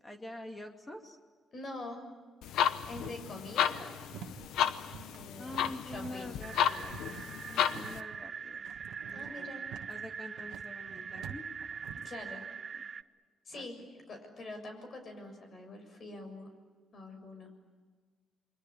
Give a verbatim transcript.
¿Allá hay Oxxos? No, es de comida, eh, Ay, tiendas shopping. rápidas. Tiendas rápidas. Ah, mira, ¿Haz de cuenta un seven eleven? claro. Sí, co- pero tampoco tenemos acá. Igual fui a uno, a alguno.